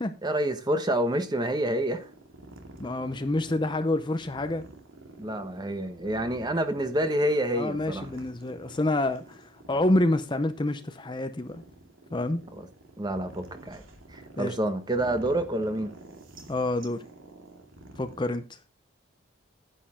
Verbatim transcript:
يا ريس فرشة او مشط، ما هي هي. ما هو مش المشط ده حاجه والفرشه حاجه. لا لا، هي هي يعني، انا بالنسبة لي هي اه هي ماشي بصراحة. بالنسبه لي، اصل انا عمري ما استعملت مشط في حياتي بقى، فاهم. خلاص. لا لا، فكك عادي. قشطة. خلصانة كده، دورك ولا مين؟ اه دوري. فكر انت.